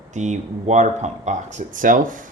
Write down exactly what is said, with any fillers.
The water pump box itself